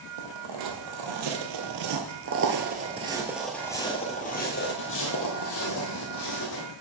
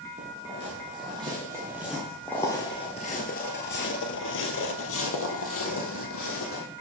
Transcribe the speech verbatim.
(no speech)